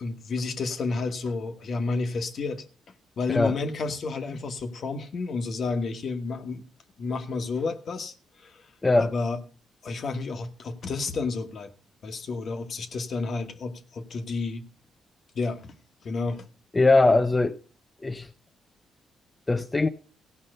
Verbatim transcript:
und wie sich das dann halt so, ja, manifestiert. Weil im Ja. Moment kannst du halt einfach so prompten und so sagen, ja, hier, ma, mach mal so etwas. Ja. Aber ich frage mich auch, ob, ob das dann so bleibt, weißt du, oder ob sich das dann halt, ob, ob du die, ja, genau. Ja, also ich, das Ding